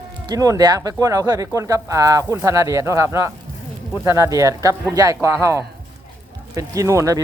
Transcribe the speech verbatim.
กินนู่นแดงไปก้นเอาเคยไปก้นกับอ่าคุณธนาเดชเนาะครับเนาะคุณธนาเดชกับคุณยายก่อเฮาเป็นกินนู่นนะ